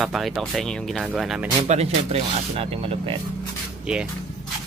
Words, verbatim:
papakita ko sa inyo yung ginagawa namin. Ngayon pa rin syempre yung aso nating malupet. Yeah.